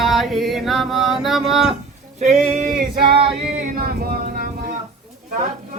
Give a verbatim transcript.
సాయి నమో నమః శ్రీ సాయి నమో నమః సద్గురు